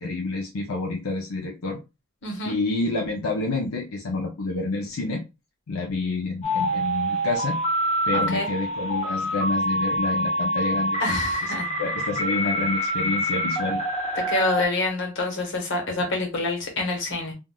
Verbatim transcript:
Terrible es mi favorita de ese director. Uh-huh. Y lamentablemente, esa no la pude ver en el cine, la vi en, en, en mi casa, pero okay. me quedé con unas ganas de verla en la pantalla grande. Esta, esta sería una gran experiencia visual. Te quedo debiendo entonces esa, esa película en el cine.